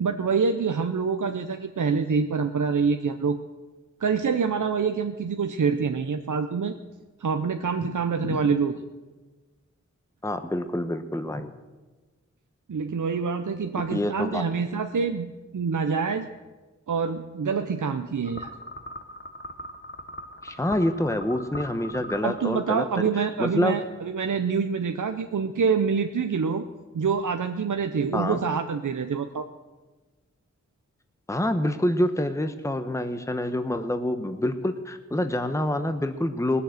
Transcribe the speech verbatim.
But वही है कि हम लोगों का जैसा कि पहले से ही परंपरा रही है कि हम लोग कल्चर ही हमारा वही है कि हम किसी को छेड़ते नहीं है फालतू में। हम अपने काम से काम रखने वाले लोग हैं। हाँ बिल्कुल बिल्कुल भाई। लेकिन वही बात है कि ये तो पाकिस्तान ने बात हमेशा से नाजायज और गलत ही काम किए हैं यार। हाँ ये तो है, वो उसने हमेशा अब गलत तुम और बताओ, गलत अभी मैं तरी अभी मैं मतलब। अभी मैंने न्यूज में देखा कि उनके मिलिट्री के लोग जो आतंकी मरे थे उनको हाँ शहादत दे रहे थे, बताओ। हाँ बिल्कुल, जो टेररिस्ट ऑर्गेनाइजेशन है, जो मतलब वो बिल्कुल मतलब जाना माना बिल्कुल ग्लोबल